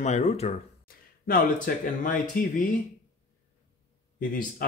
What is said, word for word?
my router. Now let's check in my T V. It is